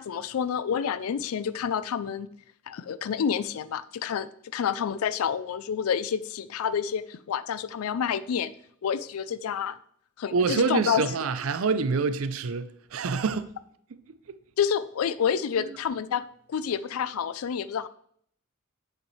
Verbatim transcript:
怎么说呢？我两年前就看到他们，呃，可能一年前吧，就看就看到他们在小红书或者一些其他的一些网站说他们要卖店，我一直觉得这家很。我说句实话，还好你没有去吃。就是我我一直觉得他们家估计也不太好，生意也不知道。